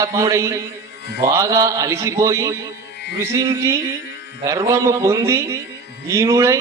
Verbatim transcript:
ఆత్ముడై బాగా అలిసిపోయి కృషించి గర్వము పొంది దీనుడై